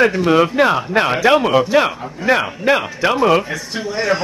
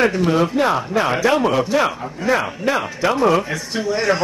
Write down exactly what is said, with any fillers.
To move. No, no, don't move. No, no, no, don't move. It's too late.